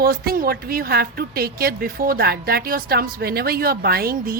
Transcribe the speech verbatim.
First thing what we have to take care before that, that your stumps, whenever you are buying these